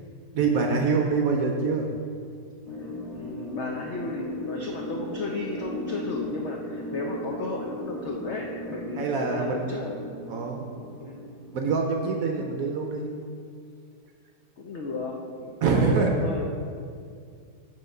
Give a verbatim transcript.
Đi Bà Nà Hills đi bao giờ chưa? Bà Nà Hills thì nói chung là tôi cũng chưa đi, tôi cũng chưa thử, nhưng mà nếu mà có cơ hội cũng được thử đấy. Hay là mình ờ, mình gom trong chuyến đi thì mình đi luôn đi. Cũng được.